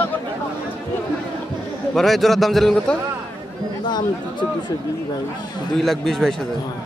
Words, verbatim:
বড় ভাই জোড়ার দাম জানেন কত? দাম হচ্ছে দুই লাখ বিশ বাইশ হাজার।